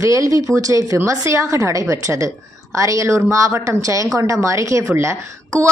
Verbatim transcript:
வேள்வி பூஜை விமர்சையாக நடைபெற்றது. அரியலூர் மாவட்டம் ஜெயங்கொண்டம் அருகே உள்ள குவா